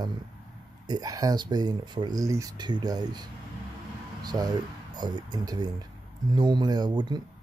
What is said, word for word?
Um, it has been for at least two days, so I've intervened. Normally I wouldn't,